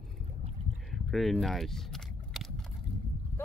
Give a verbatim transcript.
Very nice.